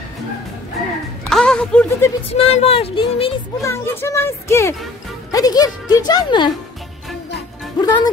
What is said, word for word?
Aa, burada da bir tünel var. Melis buradan geçemez ki. Hadi gir. Girecek mi? Buradan da